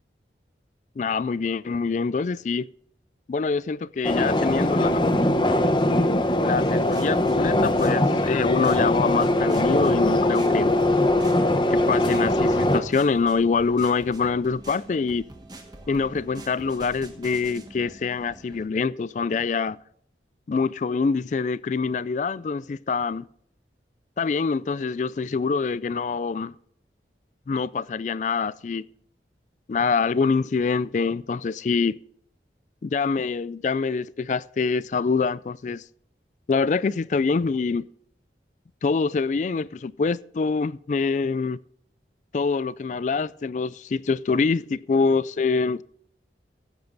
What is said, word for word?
Nada, muy bien, muy bien. Entonces sí, bueno, yo siento que ya teniendo la, la cirugía completa, pues eh, uno ya va más prevenido y no creo que, que pasen así situaciones, ¿no? Igual uno hay que poner de su parte y, y no frecuentar lugares de, que sean así violentos, donde haya mucho índice de criminalidad. Entonces sí está, está bien. Entonces yo estoy seguro de que no, no pasaría nada así, nada, algún incidente. Entonces sí, ya me, ya me despejaste esa duda. Entonces la verdad que sí está bien y todo se ve bien, el presupuesto, eh, todo lo que me hablaste, los sitios turísticos, eh,